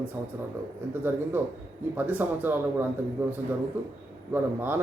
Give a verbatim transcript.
సంవత్సరాల్లో ఎంత జరిగిందో ఈ పది సంవత్సరాల్లో కూడా అంత విధ్వంసం జరుగుతూ ఇవాళ మానవ